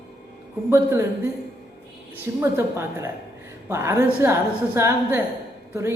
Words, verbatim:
கும்பத்திலிருந்து சிம்மத்தை பார்க்குறார். இப்போ அரசு அரசு சார்ந்த துறை